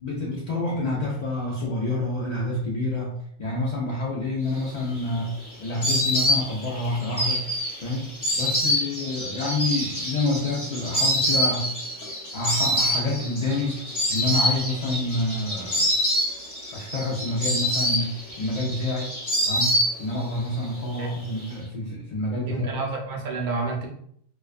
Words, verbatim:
بت- بتتراوح من اهداف بقى صغيره الى اهداف كبيره. يعني مثلا بحاول ايه ان انا مثلا آه، الاهداف دي مثلا اكبرها واحده واحده، فاهم؟ بس آه، يعني زي ما قلت لك بتبقى حاطط كده ح- حاجات قدامي، ان انا عايز مثلا آه، اشتغل في مجال مثلا المجال بتاعي، تمام؟ ان انا اقدر مثلا اتطور في في في المجال يمكن بتاعي. قصدك مثلا لو عملت